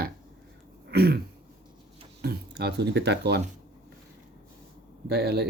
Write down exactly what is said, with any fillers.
เอาสูตรนี้ไปตัดก่อนได้อะไร